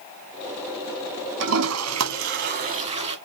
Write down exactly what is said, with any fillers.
(no speech)